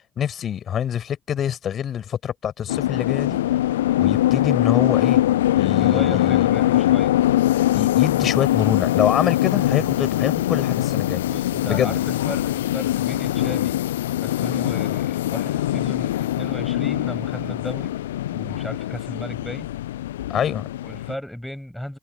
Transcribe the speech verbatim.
نفسي هاينز فليك كده يستغل الفترة بتاعت الصيف اللي جاية دي، ويبتدي ان هو ايه يغير في ي- الريتم شويه. ي- يدي شوية مرونة. لو عمل كده هياخد هياخد كل حاجة السنة الجاية انت بجد. عارف الفرق الفرق بين تشافي ألفين وواحد سيزون اتنين وعشرين لما خدنا الدوري ومش عارف كاس الملك باين، ايوه والفرق بين هانز